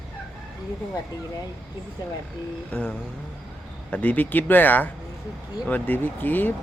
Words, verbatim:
พี่สวัสดีแล้วพี่สวัสดีเออสวัสดีพี่กิฟต์ด้วยอ่ะสวัสดีพี่กิฟต์